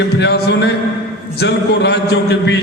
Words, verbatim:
प्रयासों ने जल को राज्यों के बीच